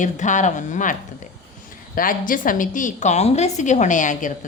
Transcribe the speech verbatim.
ನಿರ್ಧಾರವನ್ನು ಮಾಡ್ತದೆ. ರಾಜ್ಯ ಸಮಿತಿ ಕಾಂಗ್ರೆಸ್ಸಿಗೆ ಹೊಣೆಯಾಗಿರ್ತದೆ.